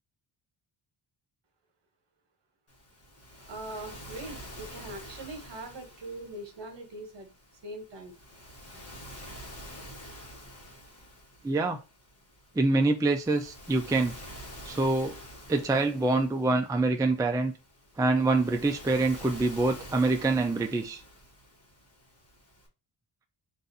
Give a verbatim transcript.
Uh, wait, you can actually have a two nationalities at the same time. Yeah, in many places you can. So, a child born to one American parent and one British parent could be both American and British.